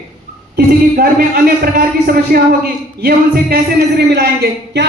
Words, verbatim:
किसी के घर में अन्य प्रकार की समस्या होगी, ये उनसे कैसे नजरें मिलाएंगे? क्या